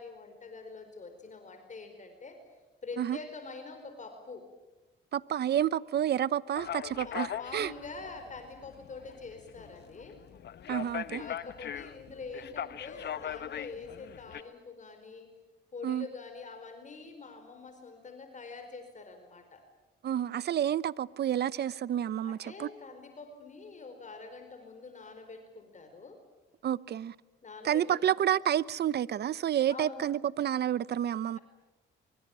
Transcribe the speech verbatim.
ఈ వంటగదిలోంచి వచ్చిన వంట ఏంటంటే, ఆహా! ప్రత్యేకమైన ఒక పప్పు. పప్పా? ఏం పప్పు? ఎర్ర పప్పా? పచ్చ పప్పా? మామూలుగా కందిపప్పుతోటే చేస్తారది. So ఆహా! ఓకే. bending back to కాకపోతే ఇందులో establish ఏంటంటే, itself over the. దాంట్లో ఏసే the తాలింపు గానీ, హ్మ్. పొడులు గానీ, అవన్నీ మా అమ్మమ్మ సొంతంగా తయారు చేస్తారనమాట. హుహు. అసలేంటా పప్పు? ఎలా చేస్తది మీ అమ్మమ్మ అంటే చెప్పు? కందిపప్పుని ఒక అరగంట ముందు నానబెట్టుకుంటారు. ఓకే. కందిపప్పులో నానబెట్టుకున్న కూడా టైప్స్ ఉంటాయి కదా! సో, ఏ టైప్ అవును. కందిపప్పు నానబెడతారు మీ అమ్మమ్మ?